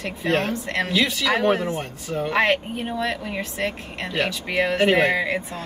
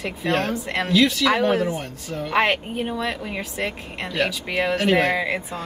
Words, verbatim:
films, yeah. and you've seen it I more was, than once. So I, you know what? When you're sick and yeah. H B O is anyway. there, it's on.